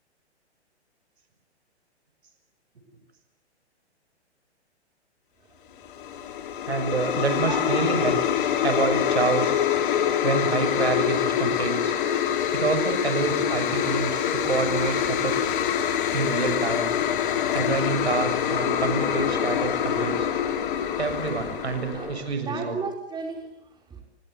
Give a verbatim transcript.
And uh, that must really help avoid chaos when high priority system fails. It also allows I T teams to coordinate efforts in real time, assigning tasks and computing status updates to everyone until issue is That resolved. must really